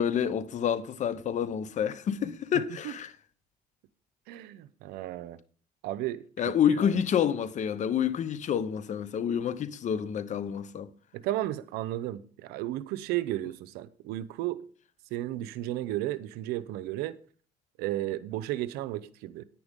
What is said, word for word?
Böyle otuz altı saat falan olsa yani. Ha. Abi Yani çok uyku güzel. hiç olmasa ya da uyku hiç olmasa mesela uyumak hiç zorunda kalmasam. E tamam mesela anladım. Ya uyku şey görüyorsun sen. Uyku senin düşüncene göre, düşünce yapına göre e, boşa geçen vakit gibi.